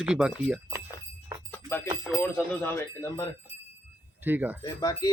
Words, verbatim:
ਕੀ ਬਾਕੀ ਆ ਬਾਕੀ ਚੋਣ ਸੰਧੂ ਸਾਹਿਬ ਇੱਕ ਨੰਬਰ ਠੀਕ ਆ ਤੇ ਬਾਕੀ